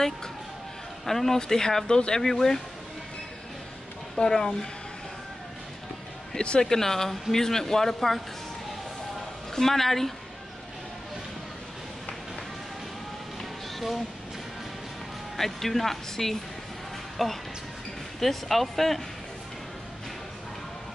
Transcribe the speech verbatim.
like I don't know if they have those everywhere, but um it's like an uh, amusement water park. Come on, Addie. So I do not see. Oh, this outfit